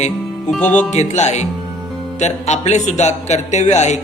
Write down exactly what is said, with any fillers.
उपभोग घेतला आहे तर आपले सुद्धा कर्तव्य आहे